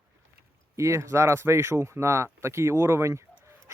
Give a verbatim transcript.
І зараз вийшов на такий уровень,